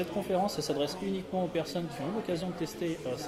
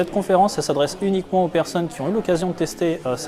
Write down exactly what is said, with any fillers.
Cette conférence s'adresse uniquement aux personnes qui ont eu l'occasion de tester euh,